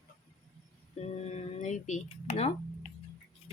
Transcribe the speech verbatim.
mm, maybe, no?